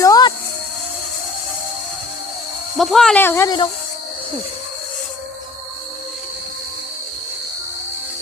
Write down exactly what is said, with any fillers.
รถบ่พ่อแล้วแค่นี้ดอก